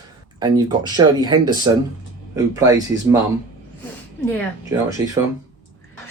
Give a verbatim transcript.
And you've got Shirley Henderson, who plays his mum. Yeah. Do you know what she's from?